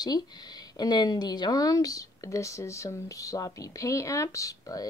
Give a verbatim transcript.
See? And then these arms, this is some sloppy paint apps, but